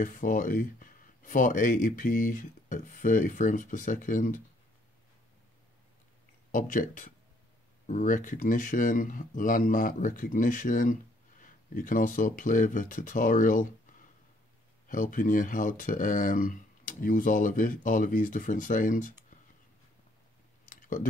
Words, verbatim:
forty, four eighty p at thirty frames per second. Object recognition, landmark recognition. You can also play the tutorial helping you how to um, use all of it, all of these different settings. Got